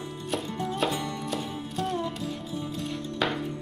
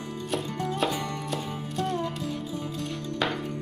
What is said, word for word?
(no speech)